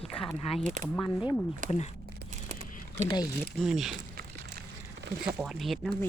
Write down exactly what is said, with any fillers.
ขี้ขานหาเห็ดกับมันได้มึงเพิ่นน่ะเพิ่นได้เห็ดมือนี่เพิ่นสะอ่อนเห็ดน้ำเม